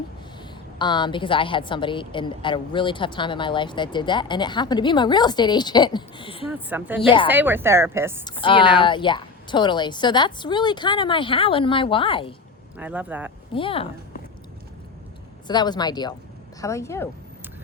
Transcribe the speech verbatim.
um, because I had somebody in at a really tough time in my life that did that, and it happened to be my real estate agent. Isn't that something? Yeah. They say we're therapists, you uh, know? Yeah, totally. So that's really kind of my how and my why. I love that. Yeah. yeah. So that was my deal. How about you?